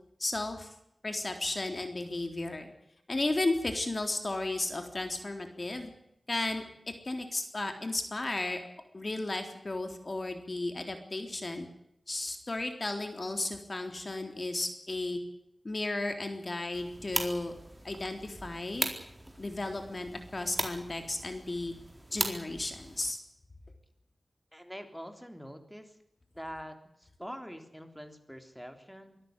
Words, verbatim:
self perception, and behavior. And even fictional stories of transformative can it can expi- inspire real life growth or the adaptation. Storytelling also function is a mirror and guide to identify development across contexts and the generations. And I've also noticed that stories influence perception